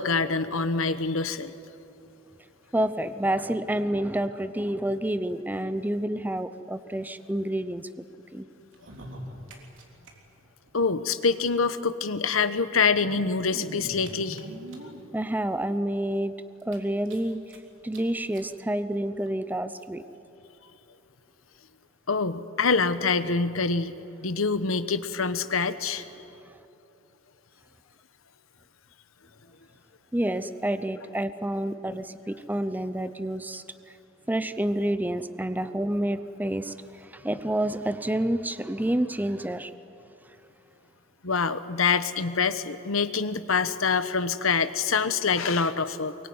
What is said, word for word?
garden on my windowsill. Perfect. Basil and mint are pretty forgiving, and you will have a fresh ingredients for cooking. Oh, speaking of cooking, have you tried any new recipes lately? I have. I made a really delicious Thai green curry last week. Oh, I love Thai green curry. Did you make it from scratch? Yes, I did. I found a recipe online that used fresh ingredients and a homemade paste. It was a gem ch- game changer. Wow, that's impressive. Making the pasta from scratch sounds like a lot of work.